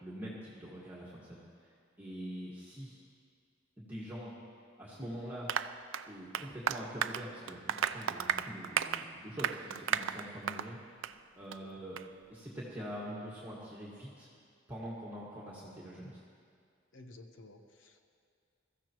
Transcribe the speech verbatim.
le même type de regret à la fin de sa vie. Et si des gens, à ce moment-là, complètement à cœur ouvert, parce que je me choses, euh, c'est peut-être qu'il y a une leçon à tirer vite pendant qu'on a encore la santé et la jeunesse. Exactement.